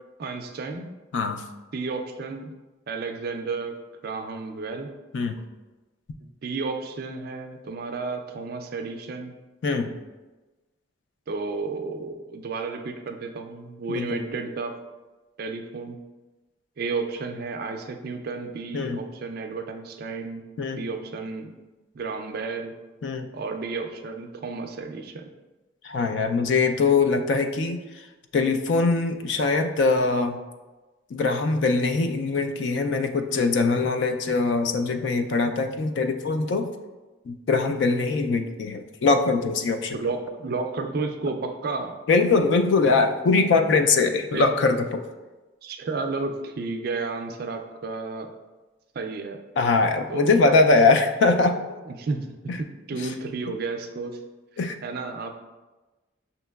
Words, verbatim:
Einstein, हाँ। C option Alexander Graham bell, D option है तुम्हारा थॉमस एडिसन। तो दोबारा रिपीट कर देता हूँ, वो invented the telephone. A option है Isaac Newton, B option Edward Einstein, C option Graham bell और डी ऑप्शन थॉमस एडिसन। हाँ यार, मुझे तो लगता है कि टेलीफोन शायद ग्राहम बेल ने ही इन्वेंट की है। मैंने कुछ जनरल नॉलेज सब्जेक्ट में ये पढ़ा था कि टेलीफोन तो ग्राहम बेल ने ही इन्वेंट की है। लॉक कर दो सी ऑप्शन। लॉक लॉक कर दो इसको पक्का? बिल्कुल बिल्कुल यार, पूरी कॉन्फिडेंस से लॉक कर दो। चलो ठीक है, आंसर आपका सही है। हाँ यार, मुझे पता था यार। टू थ्री हो गया इसको, है ना? आप